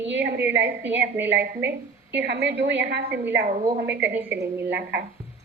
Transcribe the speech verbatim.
ये हम रियलाइज किए अपनी लाइफ में कि हमें जो यहाँ से मिला वो हमें कहीं से नहीं मिलना था।